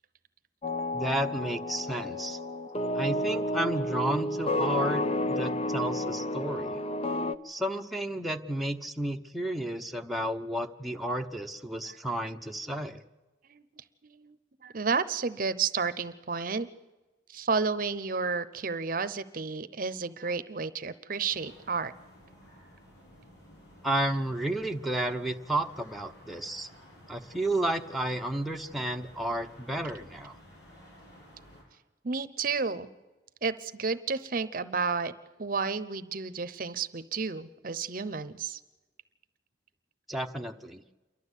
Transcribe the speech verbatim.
That makes sense. I think I'm drawn to art that tells a story. Something that makes me curious about what the artist was trying to say. That's a good starting point. Following your curiosity is a great way to appreciate art. I'm really glad we talked about this. I feel like I understand art better now. Me too. It's good to think about why we do the things we do as humans. Definitely.